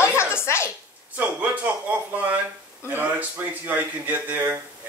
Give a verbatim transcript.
All you have to say. So we'll talk offline, mm-hmm. and I'll explain to you how you can get there.